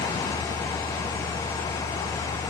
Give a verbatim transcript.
(no speech)